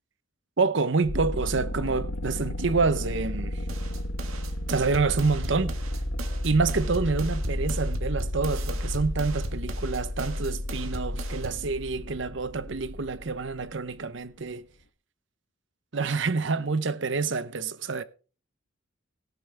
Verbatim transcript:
Poco, muy poco. O sea, como las antiguas, em, las salieron hace un montón. Y más que todo me da una pereza en verlas todas porque son tantas películas, tantos spin-offs, que la serie, que la otra película que van anacrónicamente. La verdad me da mucha pereza empezó, o sea,